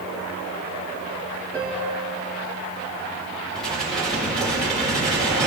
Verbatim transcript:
(no speech)